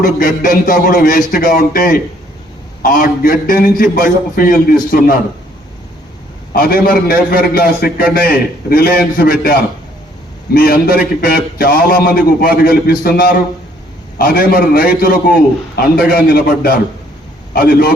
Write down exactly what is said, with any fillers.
ఇప్పుడు గడ్డంతా కూడా వేస్ట్ గా ఉంటే ఆ గడ్డ నుంచి బయోఫ్యూయల్ తీస్తున్నాడు. అదే మరి నేఫర్ గ్లాస్ ఇక్కడనే రిలయన్స్ పెట్టారు, మీ అందరికి చాలా మందికి ఉపాధి కల్పిస్తున్నారు. అదే మరి రైతులకు అండగా నిలబడ్డారు. అది